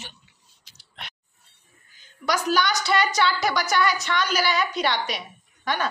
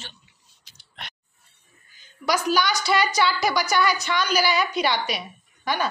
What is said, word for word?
बस लास्ट है, चार ठे बचा है, छान ले रहे हैं फिर आते हैं, है ना।